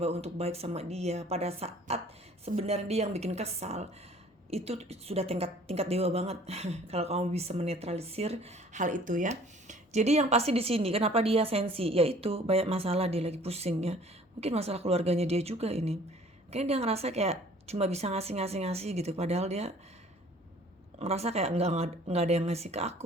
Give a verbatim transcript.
untuk baik sama dia pada saat sebenarnya dia yang bikin kesal, itu sudah tingkat tingkat dewa banget. Kalau kamu bisa menetralisir hal itu ya. Jadi yang pasti di sini kenapa dia sensi, yaitu banyak masalah, dia lagi pusing ya. Mungkin masalah keluarganya dia juga ini. Kayaknya dia ngerasa kayak cuma bisa ngasih-ngasih-ngasih gitu, padahal dia ngerasa kayak nggak nggak ada yang ngasih ke aku.